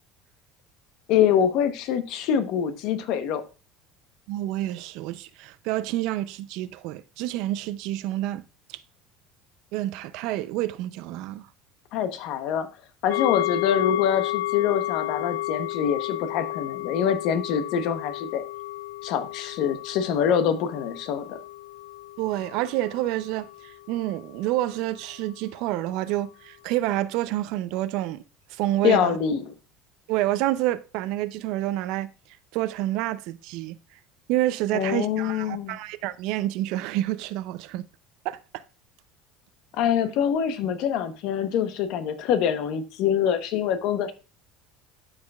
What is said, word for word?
诶，我会吃去骨鸡腿肉。哦，我也是，我比较倾向于吃鸡腿，之前吃鸡胸，但有点太太味同嚼蜡了。太柴了。而且我觉得，如果要吃鸡肉，想要达到减脂也是不太可能的，因为减脂最终还是得少吃，吃什么肉都不可能瘦的。对，而且特别是，嗯，如果是吃鸡腿儿的话，就可以把它做成很多种风味的。料理。对，我上次把那个鸡腿儿都拿来做成辣子鸡，因为实在太香了，然后放哦，了一点儿面进去，又吃的好撑。哎呀，不知道为什么这两天就是感觉特别容易饥饿，是因为工作